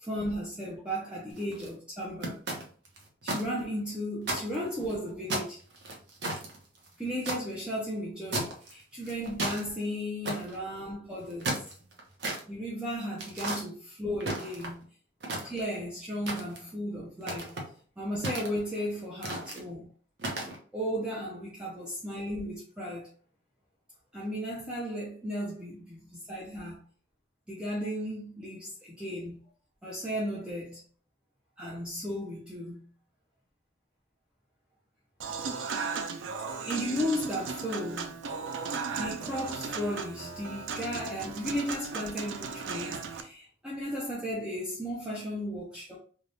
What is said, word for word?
found herself back at the age of childbirth. She ran into she ran towards the village. Villagers were shouting with joy, children dancing around puddles. The river had begun to flow again, clear, strong, and full of life. Mama Saya waited for her at home, older and weaker but smiling with pride. Aminata knelt beside her, the garden leaves again. Mama Saya nodded, and so we do. In the months that followed, the crops flourished, the, uh, the villagers planted trees. Aminata started a small fashion workshop